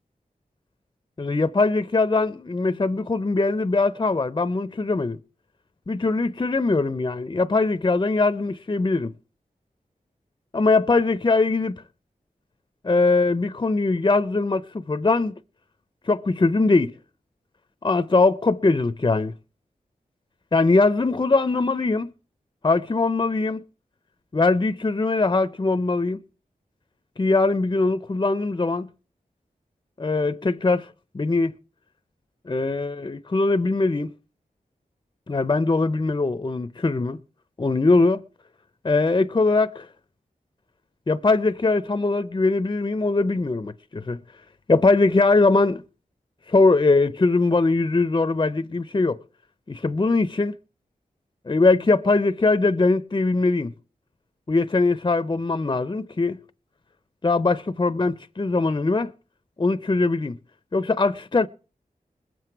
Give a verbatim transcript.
Ya da yapay zekadan mesela bir kodun bir yerinde bir hata var. Ben bunu çözemedim. Bir türlü çözemiyorum yani. Yapay zekadan yardım isteyebilirim. Ama yapay zekaya gidip e, bir konuyu yazdırmak sıfırdan çok bir çözüm değil. Hatta o kopyacılık yani. Yani yazdığım kodu anlamalıyım. Hakim olmalıyım. Verdiği çözüme de hakim olmalıyım. Ki yarın bir gün onu kullandığım zaman e, tekrar beni e, kullanabilmeliyim. Yani bende olabilmeli o, onun çözümü, onun yolu. E, ek olarak yapay zekaya tam olarak güvenebilir miyim onu da bilmiyorum açıkçası. Yapay zeka her zaman sor, e, çözüm bana yüzde yüz doğru verecek diye bir şey yok. İşte bunun için e, belki yapay zekayı da denetleyebilmeliyim. Bu yeteneğe sahip olmam lazım ki daha başka problem çıktığı zaman önüme onu çözebileyim. Yoksa aksi tak